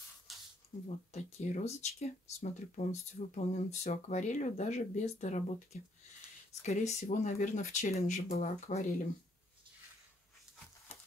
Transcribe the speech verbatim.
Вот такие розочки. Смотрю, полностью выполнено все акварелью, даже без доработки. Скорее всего, наверное, в челлендже была акварелем.